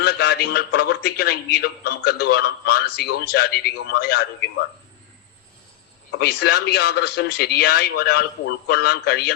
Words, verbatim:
കാര്യങ്ങൾ പ്രവർത്തിക്കണമെങ്കിലും നമുക്ക് എന്ത് വേണം? മാനസികവും ശാരീരികവുമായ ആരോഗ്യം വേണം. അപ്പൊ ഇസ്ലാമിക ആദർശം ശരിയായി ഒരാൾക്ക് ഉൾക്കൊള്ളാൻ കഴിയണം